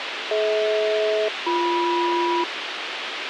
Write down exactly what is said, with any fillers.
(no speech)